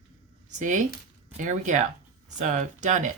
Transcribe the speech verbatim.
See? There we go. So I've done it.